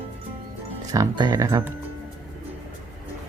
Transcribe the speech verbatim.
สามแปดนะครับ